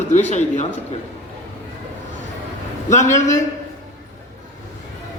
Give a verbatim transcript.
ದ್ವೇಷ ಇದೆಯಾ ಅಂತ ಕೇಳಿ. ನಾನು ಹೇಳಿದೆ